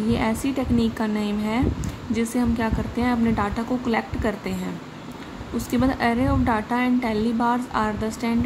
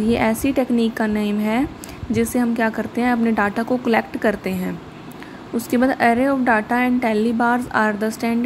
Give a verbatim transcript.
ये ऐसी टेक्निक का नेम है जिससे हम क्या करते हैं, अपने डाटा को कलेक्ट करते हैं। उसके बाद अरे of data and tele bars are the standard